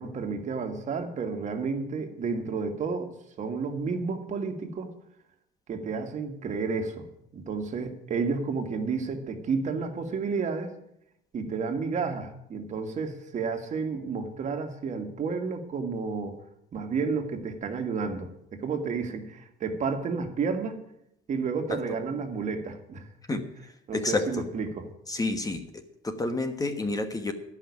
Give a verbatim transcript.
nos permite avanzar, pero realmente dentro de todo son los mismos políticos que te hacen creer eso. Entonces ellos, como quien dice, te quitan las posibilidades y te dan migajas, y entonces se hacen mostrar hacia el pueblo como más bien los que te están ayudando. Es como te dicen, te parten las piernas y luego te Exacto. regalan las muletas. No sé si me Exacto. explico. Sí, sí, totalmente. Y mira que yo